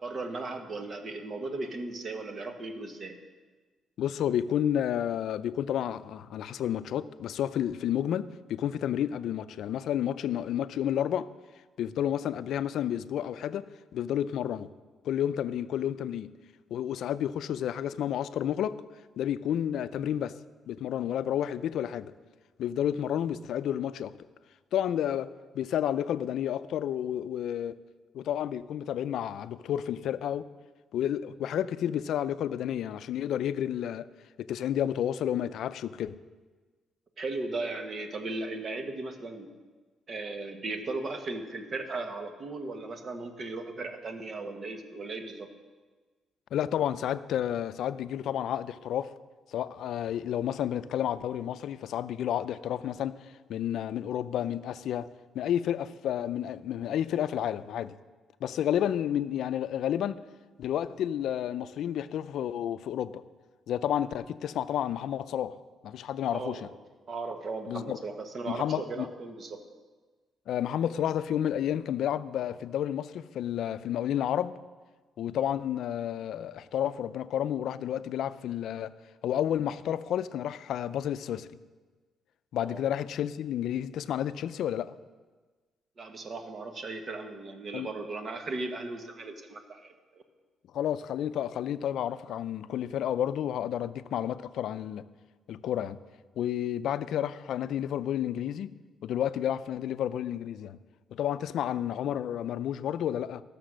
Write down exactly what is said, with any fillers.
برّه الملعب والّا ب الموضوع ده بيتم إزاي والّا بيعرفوا يجروا إزاي؟ بُص، هو بيكون آه، بيكون طبعًا ع على حسب الماتشات، بس هو في ال في المُجمل بيكون في تمرين قبل الماتش، يعني مثلًا الماتش الن الماتش يوم الأربع، بيفضلوا مثلًا قبلها مثلًا بأسبوع أو حاجة، بيفضلوا يتمرّنوا، كل يوم تمرين، كل يوم تمرين، و وساعات بيخشوا زي حاجة اسمها معسكر مُغلق، ده بيكون آه، تمرين بس، بيتمرّنوا ولا بيروّح البيت ولا حاجة، بيفضلوا يتمرّنوا وبيستعدوا للماتش أكتر. طبعًا ده بيساعد على اللياقة البدنية أكتر، و و وطبعًا بيكون متابعين مع دكتور في الفرقة، و وال وحاجات كتير بتساعد على اللياقة البدنية، يعني عشان يقدر يجري ال ال90 دقيقة متواصلة وما يتعبش وكده. حلو ده يعني طَب الل اللعيبة دي مثلًا آآ بيفضلوا بقى في ال في الفرقة على طول والّا مثلًا ممكن يروحوا فرقة تانية والّا إيه والّا إيه بالضبط؟ لا طبعا ساعات ساعات بيجي له طبعا عقد احتراف، سواء آه، لو مثلا بنتكلم على الدوري المصري، فساعات بيجي له عقد احتراف مثلا من آه، من اوروبا، من اسيا، من اي فرقه في آه، من أي- من اي فرقه في العالم عادي. بس غالبا من يعني غالبا دلوقتي ال- المصريين بيحترفوا في في اوروبا، زي طبعا انت اكيد تسمع طبعا عن محمد صلاح، ما فيش حد ما يعرفوش يعني. آه، أعرف آه محمد بالظبط. صلاح، بس أنا ما أعرفش هو بيلعب محمد فين بالضبط. آه، محمد صلاح ده في يوم من الايام كان بيلعب آه، في الدوري المصري في ال- في المقاولين العرب، وطبعا آه، احترف وربنا كرمه وراح دلوقتي بيلعب في ال- هو اول ما احترف خالص كان راح آه، بازل السويسري، بعد كده راح تشيلسي الانجليزي. تسمع نادي تشيلسي ولا لا؟ لأ بصراحة ما أعرفش أي فرقة من من اللي خل- برّه دول، أنا آخري الأهلي والزمالك زي ما أنت عارف. خلاص خليني ط- خليني طيب اعرفك عن كل فرقه، وبرضه وهقدر اديك معلومات اكتر عن ال- الكوره يعني. وبعد كده راح نادي ليفربول الانجليزي، ودلوقتي بيلعب في نادي ليفربول الانجليزي يعني. وطبعا تسمع عن عمر مرموش برضه ولا لا؟